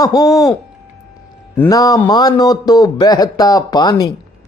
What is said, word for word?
हूँ, ना मानो तो बहता पानी।